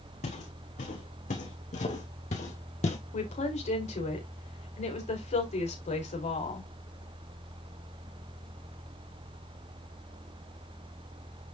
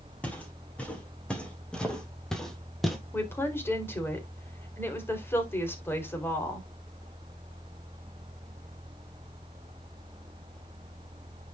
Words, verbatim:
We plunged into it, and it was the filthiest place of all.